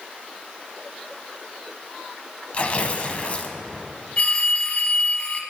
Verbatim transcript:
(no speech)